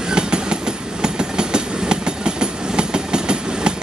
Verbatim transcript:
(no speech)